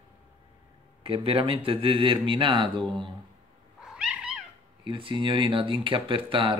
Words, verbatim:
che è veramente determinato il signorino ad inchiappettare